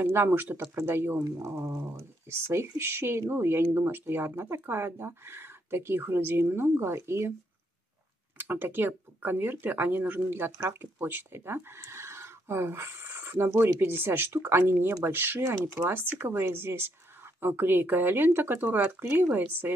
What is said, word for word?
Да, мы что-то продаем из своих вещей. Ну, я не думаю, что я одна такая, да. Таких людей много. И такие конверты, они нужны для отправки почтой, да. В наборе пятьдесят штук. Они небольшие, они пластиковые. Здесь клейкая лента, которая отклеивается.